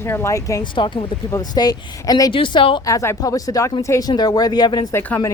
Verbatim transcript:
Here, light gang stalking with the people of the state, and they do so as I publish the documentation. They're aware of the evidence. They come in